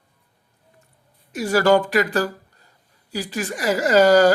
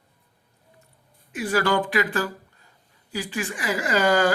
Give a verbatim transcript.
is adopted the it is uh,